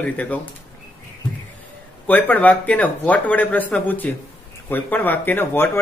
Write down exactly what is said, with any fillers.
રીતે કહું, કોઈ પણ વાક્યને વોટ વડે પ્રશ્ન પૂછીએ કોઈ પણ વાક્યને વોટ